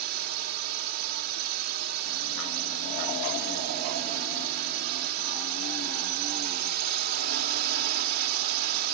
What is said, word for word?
(no speech)